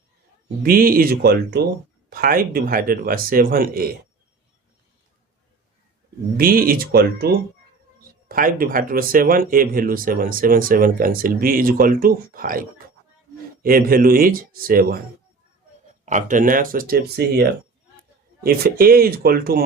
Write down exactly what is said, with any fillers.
B is equal to five divided by seven A. B is equal to five divided by seven, A value seven, seven, seven cancel. B is equal to five. A value is seven. After next step, see here. If A is equal to